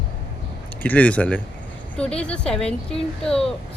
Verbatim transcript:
कितले दीस जाले? Today is the seventeenth